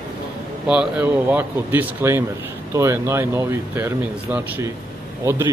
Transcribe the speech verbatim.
Pa evo ovako, disclaimer, to je najnoviji termin, znači odriče